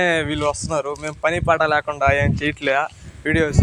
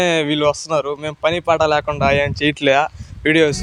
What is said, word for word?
వీళ్ళు వస్తున్నారు. మేము పని పాట లేకుండా ఏం చేయట్లే వీడియోస్.